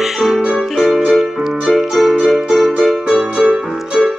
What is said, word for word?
(no speech)